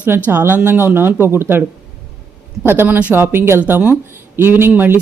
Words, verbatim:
చాలా అందంగా ఉన్నామని పొగుడతాడు. పద మనం షాపింగ్కి వెళ్తాము. ఈవినింగ్ మళ్ళీ